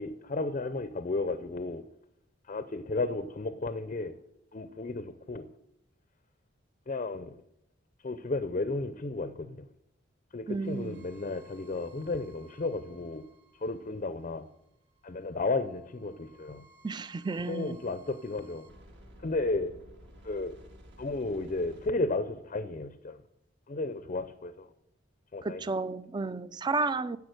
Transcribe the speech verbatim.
할아버지 할머니 다 모여가지고 다 같이 대가족으로 밥 먹고 하는 게 너무 보기도 좋고, 그냥 저 주변에도 외동인 친구가 있거든요. 근데 그 음. 친구는 맨날 자기가 혼자 있는 게 너무 싫어가지고 저를 부른다거나 맨날 나와 있는 친구가 또 있어요. 좀 안쓰럽기도 하죠. 근데 그 너무 이제 세리를 맞으셔서 다행이에요, 진짜로. 혼자 있는 거 좋아하시고 해서 정말 다행이에요. 그쵸. 음, 사람